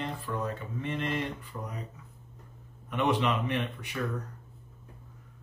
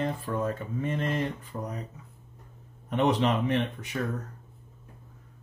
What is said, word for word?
for like a minute, for like, I know it's not a minute for sure.